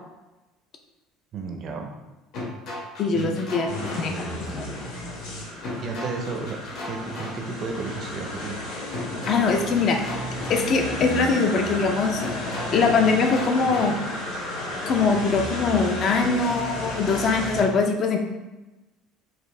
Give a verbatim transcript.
Hm, ja. Quindi cosa senti è Y antes de eso, ¿qué, qué tipo de colegio estudiaste? Ah, no, es que mira, es que es gracioso porque digamos, la pandemia fue como, como duró como un año, dos años, algo así, pues en